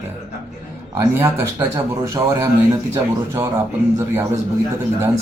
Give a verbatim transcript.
आणि ह्या कष्टाच्या भरोशावर, ह्या मेहनतीच्या भरोशावर आपण जर यावेळेस बघितलं तर विधान